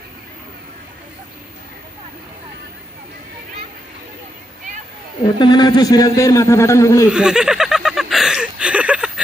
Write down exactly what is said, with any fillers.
ও তো মনে হচ্ছে সিরাজ ভাইয়ের মাথা ফাটানোর কোনো ইচ্ছা